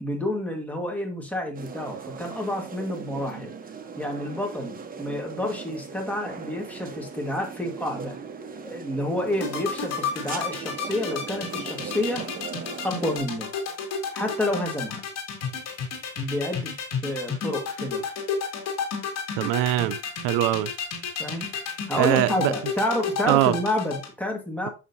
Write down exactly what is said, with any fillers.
بدون اللي هو إيه المساعد بتاعه، فكان أضعف منه بمراحل. يعني البطل ما يقدرش يستدعى، بيفشل في استدعاء في قاعدة اللي هو إيه بيفشل في استدعاء الشخصية لو كانت الشخصية أقوى منه حتى لو هزمها بعدة طرق كده. تمام، حلو أوي. فاهم؟ هقول لك آه حاجة، ب... تعرف تعرف اه المعبد تعرف المعبد